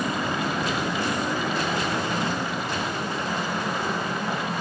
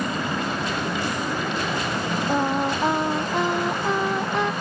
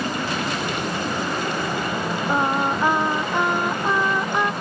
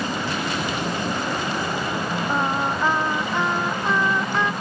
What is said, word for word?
(no speech)